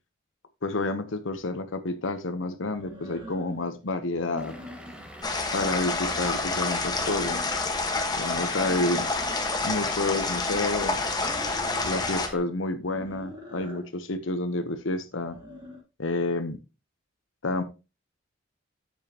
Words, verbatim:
Pues obviamente es por ser la capital, ser más grande, pues hay como más variedad para visitar diferentes cosas. Digamos, hay muchos museos, la fiesta es muy buena, hay muchos sitios donde ir de fiesta. eh, tam-